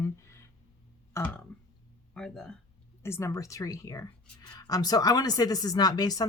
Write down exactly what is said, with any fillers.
um, or the is number three here. Um, so I want to say this is not based on